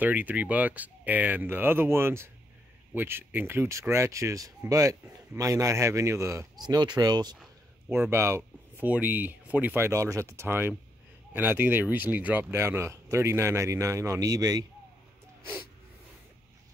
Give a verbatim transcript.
thirty-three bucks, and the other ones, which include scratches but might not have any of the snail trails, were about forty, forty-five dollars at the time. And I think they recently dropped down to thirty-nine ninety-nine on eBay.